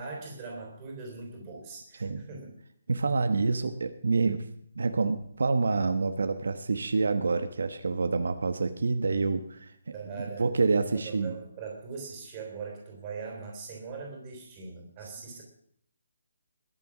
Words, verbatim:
artes dramaturgas muito boas. Em falar nisso, me recom... fala uma novela para assistir agora, que acho que eu vou dar uma pausa aqui, daí eu Cara, vou querer assistir. Para tu assistir agora que tu vai amar, Senhora do Destino. Assista.